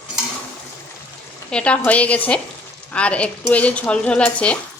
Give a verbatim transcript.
এটা হয়ে গেছে। আর একটু এই যে ঝোলঝোল আছে